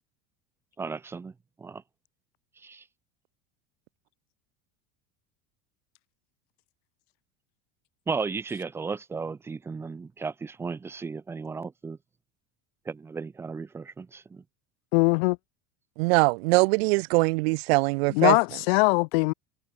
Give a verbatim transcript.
Oh, next Sunday? Wow. Well, you should get the list, though. It's Ethan and Kathy's point to see if anyone else is going to have any kind of refreshments. Mm-hmm. No, nobody is going to be selling Not refreshments. sell. They